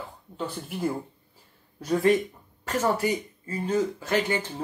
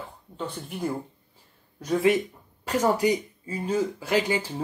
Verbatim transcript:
Dans cette vidéo, je vais présenter une réglette